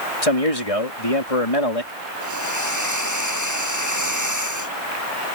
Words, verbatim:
Some years ago, the Emperor Menelik